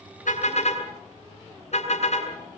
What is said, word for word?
(no speech)